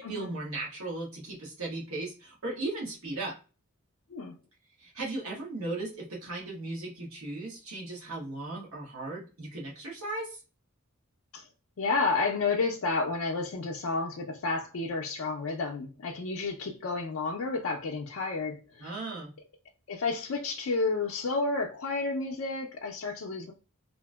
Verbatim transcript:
Feel more natural to keep a steady pace or even speed up. Hmm. Have you ever noticed if the kind of music you choose changes how long or hard you can exercise? Yeah, I've noticed that when I listen to songs with a fast beat or strong rhythm, I can usually keep going longer without getting tired. Ah, If I switch to slower or quieter music, I start to lose